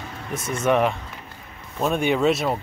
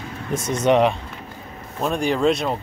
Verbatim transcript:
This is uh, one of the original